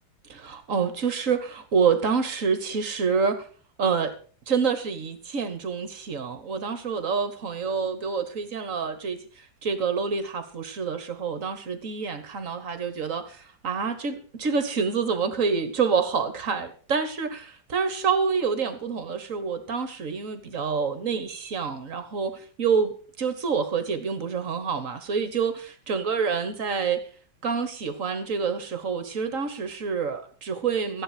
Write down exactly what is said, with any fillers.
哦，就是我当时其实，呃，真的是一见钟情。我当时我的朋友给我推荐了这这个洛丽塔服饰的时候，我当时第一眼看到它就觉得，啊，这这个裙子怎么可以这么好看？但是但是稍微有点不同的是，我当时因为比较内向，然后又就自我和解并不是很好嘛，所以就整个人在刚喜欢这个的时候，其实当时是只会买